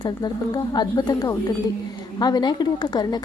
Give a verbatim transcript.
సందర్భంగా అద్భుతంగా ఉంటుంది. ఆ వినాయకుడి యొక్క కరుణ